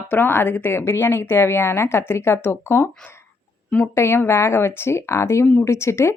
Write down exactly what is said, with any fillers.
அப்புறம் அதுக்கு தே பிரியாணிக்கு தேவையான கத்திரிக்காய் தொக்கும் முட்டையும் வேக வச்சு அதையும் முடிச்சுட்டு